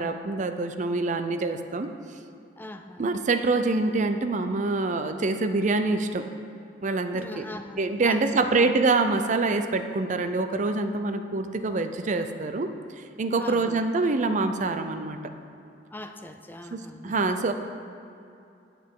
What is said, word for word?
దద్దోజనం ఇలా అన్నీ చేస్తాం. ఆహా! మరుసటి రోజు ఏంటి అంటే మా అమ్మ చేసే బిర్యానీ ఇష్టం వాళ్ళందరికీ. ఆహా! ఏంటి అంటే ఆహా! సెపరేట్‌గా మసాలా ఏసి పెట్టుకుంటారండి. ఒక రోజంతా మనకు పూర్తిగా వెజ్ చేస్తారు. ఇంకొక ఆహా! రోజంతా ఇలా మాంసాహారం అనమాట. అచ్చా! అచ్చా! సో స్ ఆహా! ఆ! సో